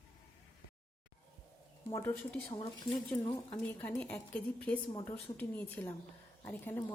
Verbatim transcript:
মটরশুঁটি সংরক্ষণের জন্য আমি এখানে এক কেজি ফ্রেশ মটরশুঁটি নিয়েছিলাম, আর এখানে